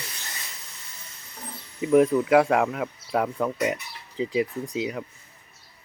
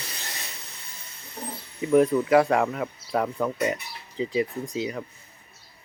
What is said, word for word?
ที่เบอร์ศูนย์เก้าสามนะครับสามสองแปดเจ็ดเจ็ดศูนย์สี่ครับ